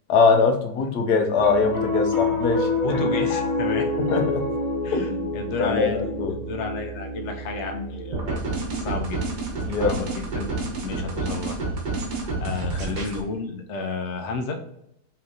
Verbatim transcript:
اه انا قلت بوتوجاز، اه هي بوتوجاز صح، ماشي. بوتوجيز تمام. الدور عليا. تمام دول. الدور عليا، انا هجيب لك حاجه يا عمي. آه، صعب جدا. صعب يلا. جدا. مش هتوصل لها. آه خلينا نقول آه همزه.